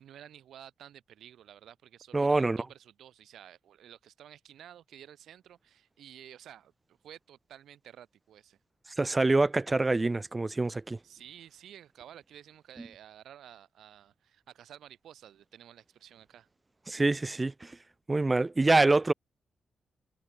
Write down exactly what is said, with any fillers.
no era ni jugada tan de peligro, la verdad, porque solo No, no, eran dos no. versus dos, o sea, los que estaban esquinados, que diera el centro, y, eh, o sea, fue totalmente errático ese. Sa- salió a cachar gallinas, como decimos aquí. Sí, sí, cabal, aquí le decimos que eh, agarrar a, a, a cazar mariposas, tenemos la expresión acá. Sí, sí, sí. Muy mal. Y ya el otro.